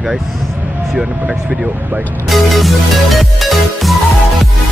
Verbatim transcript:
guys, see you on the next video. Bye.